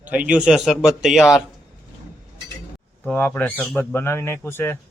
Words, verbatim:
થઈ ગયું છે શરબત તૈયાર. તો આપણે શરબત બનાવી નાખ્યું છે.